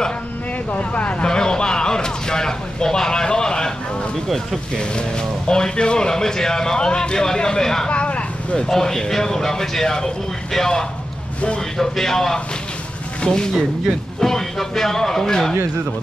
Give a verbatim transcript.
咁呢個巴啦，就呢個巴啦，好嚟自介啦，黃巴嚟攞嚟。哦，呢個係出嘅哦。鱷魚標嗰度兩咩隻啊？係嘛？鱷魚標啊，呢個咩啊？包啦。鱷魚標嗰度兩咩隻啊？烏魚標啊，烏魚的標啊。工研院。烏魚的標啊。工研院是什麼？